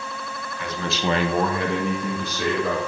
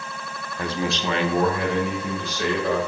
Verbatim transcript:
Has Miss Langmore had anything to say about